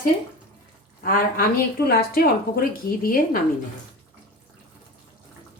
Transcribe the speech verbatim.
আছে আর আমি একটু লাস্টে অল্প করে ঘি দিয়ে নামিয়ে নেব।